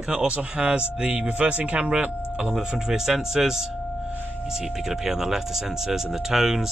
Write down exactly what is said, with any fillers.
Car also has the reversing camera along with the front and rear sensors. You see it picking up here on the left, the sensors and the tones.